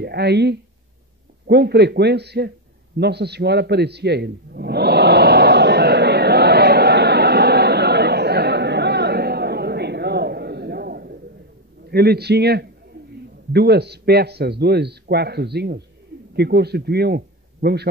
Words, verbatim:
Aí, com frequência, Nossa Senhora aparecia a ele. Ele tinha duas peças, dois quartozinhos, que constituíam, vamos chamar,